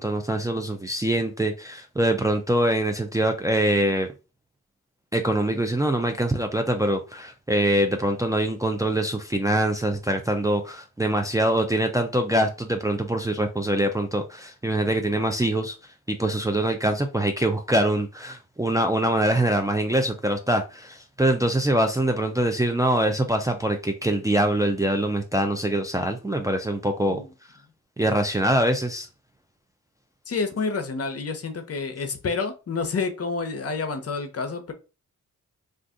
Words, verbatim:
no están haciendo lo suficiente, o de pronto en el sentido eh, económico dicen, no, no me alcanza la plata, pero eh, de pronto no hay un control de sus finanzas, está gastando demasiado o tiene tantos gastos de pronto por su irresponsabilidad, de pronto imagínate que tiene más hijos y pues su sueldo no alcanza, pues hay que buscar un, una, una manera de generar más ingresos, claro está. Pero entonces se basan de pronto en decir, no, eso pasa porque que el diablo, el diablo me está, no sé qué, o sea, algo me parece un poco irracional a veces. Sí, es muy irracional y yo siento que espero, no sé cómo haya avanzado el caso, pero